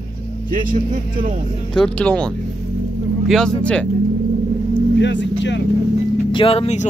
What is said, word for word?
Teşhir to'rt kilo o'n. to'rt kilo o'n. Piyoz necha? Piyoz ikki yarim. ikki yarim ming